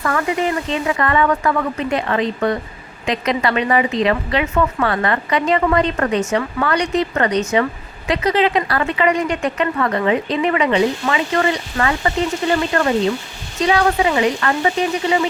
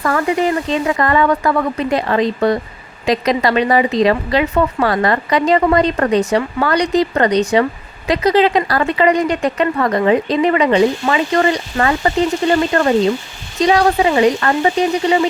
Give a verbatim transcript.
സാധ്യതയെന്ന് കേന്ദ്ര കാലാവസ്ഥാ വകുപ്പിന്റെ അറിയിപ്പ്. തെക്കൻ തമിഴ്നാട് തീരം, ഗൾഫ് ഓഫ് മാന്നാർ, കന്യാകുമാരി പ്രദേശം, മാലിദ്വീപ് പ്രദേശം, തെക്ക് കിഴക്കൻ അറബിക്കടലിന്റെ തെക്കൻ ഭാഗങ്ങൾ എന്നിവിടങ്ങളിൽ മണിക്കൂറിൽ നാൽപ്പത്തിയഞ്ച് കിലോമീറ്റർ വരെയും ചില അവസരങ്ങളിൽ അൻപത്തിയഞ്ച് കിലോമീറ്റർ